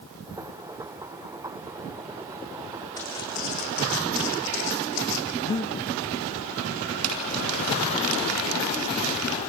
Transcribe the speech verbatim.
(no speech)